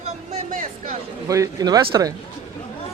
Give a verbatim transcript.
Ви інвестори?